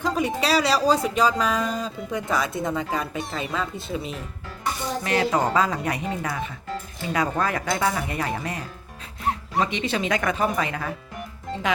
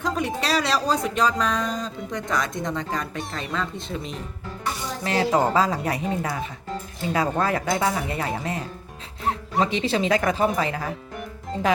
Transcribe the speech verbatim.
เครื่องผลิตแก้วแล้วโอ้ยสุดยอดมากเพื่อนๆจ๋าจินตนาการไปไกลมากพี่เชอร์มีแม่ต่อบ้านหลังใหญ่ให้มินดาค่ะมินดาบอกว่าอยากได้บ้านหลังใหญ่ๆอะแม่เมื่อกี้พี่เชอร์มีได้กระท่อมไปนะคะมินดา